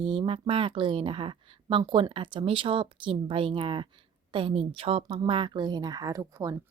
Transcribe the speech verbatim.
นี้มากๆเลยนะคะบางคนอาจจะไม่ชอบกลิ่นใบงาแต่หนิงชอบมากๆเลยนะคะทุกคน